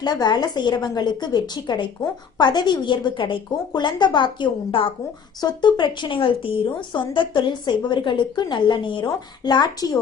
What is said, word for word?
வேலை செய்யறவங்களுக்கு வெற்றி கிடைக்கும், பதவி உயர்வு கிடைக்கும், குழந்தை பாக்கியம் உண்டாகும், சொத்து பிரச்சனைகள் தீரும், சொந்த தொழில் செய்பவர்களுக்கு நல்ல நேரம், லாட்டரி